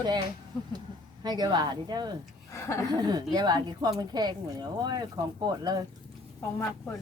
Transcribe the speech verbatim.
แดงให้แกว่าดิเด้อแกว่ากินความมันแข็งเหมือนโอ้ยของโปรดเลยของมากคน